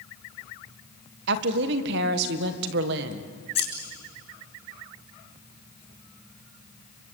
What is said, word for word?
After leaving Paris, we went to Berlin.